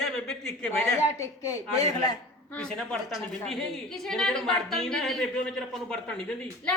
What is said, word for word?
ਬੇਬੇ ਟਿੱਕੇ ਬਹਿ ਜਾ ਟਿੱਕੇ ਦੇਖ ਲੈ ਕਿਸੇ ਨੇ ਵਰਤਣ ਨਹੀਂ ਦਿੰਦੀ ਹੈਗੀ ਕਿਸੇ ਨੇ ਵਰਤਣ ਨਹੀਂ ਦਿੰਦੀ ਬੇਬੇ ਉਹਨੇ ਚਿਰ ਆਪਾਂ ਨੂੰ ਵਰਤਣ ਨਹੀਂ ਦਿੰਦੀ